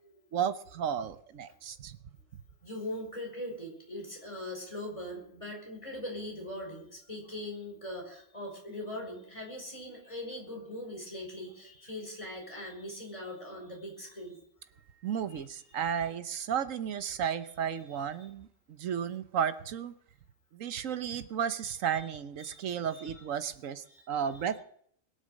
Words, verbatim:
Wolf Hall next. You won't regret it. It's a slow burn, but incredibly rewarding. Speaking uh, of rewarding, have you seen any good movies lately? Feels like I'm missing out on the big screen. Movies. I saw the new sci fi one, June Part two. Visually, it was stunning. The scale of it was breath, uh, breathtaking.